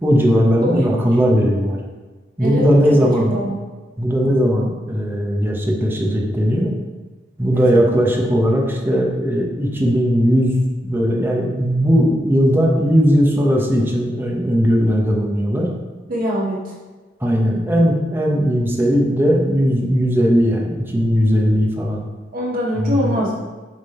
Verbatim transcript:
o civarlarda rakamlar veriyorlar. Evet, bu da ne zaman bu da ne zaman e, gerçekleşecek deniyor. Bu da yaklaşık olarak işte e, iki bin yüz böyle, yani bu yıldan yüz yıl sonrası için öngörülerde bulunuyorlar. Kıyamet. Aynen. En en iyimseri de yüz, yüz elli yani iki bin yüz elli falan. Ondan önce olmaz mı?